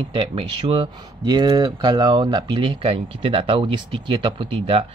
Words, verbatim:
tab make sure dia kalau nak pilihkan, kita nak tahu dia sticky ataupun tidak,